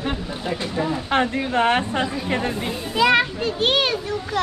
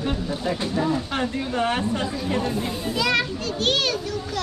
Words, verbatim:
Hadi daha esas kere değil. Ya, dedi Zuka.